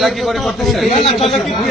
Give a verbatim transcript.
কি করে করতেছেন?